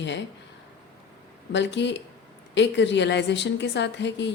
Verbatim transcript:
है, बल्कि एक रियलाइजेशन के साथ है कि